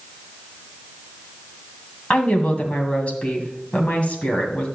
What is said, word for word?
I nibbled at my roast beef, but my spirit was